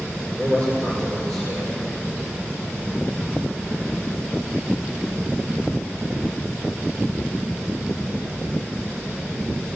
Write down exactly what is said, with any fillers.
There was a tunnel of despair.